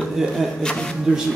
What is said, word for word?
Uh, uh, there's